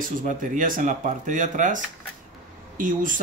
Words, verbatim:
sus baterías en la parte de atrás y usa